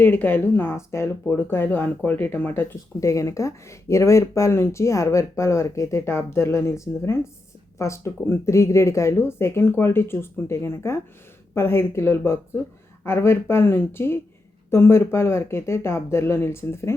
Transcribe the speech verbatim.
ఏడుకాయలు, నాసుకాయలు, పొడికాయలు అన్ quality టమాటా చూసుకుంటే కనుక ఇరవై రూపాయల నుంచి అరవై రూపాయల వరకు అయితే టాప్ ధరలో నిలిచింది ఫ్రెండ్స్. ఫస్ట్ త్రీ గ్రేడ్ కాయలు సెకండ్ క్వాలిటీ చూసుకుంటే కనుక పదహైదు కిలోల బాక్సు అరవై రూపాయల నుంచి తొంభై రూపాయల వరకు అయితే టాప్ ధరలో నిలిచింది ఫ్రెండ్స్.